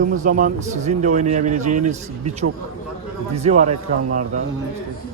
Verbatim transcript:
Baktığımız zaman sizin de oynayabileceğiniz birçok dizi var ekranlarda. Hı hı.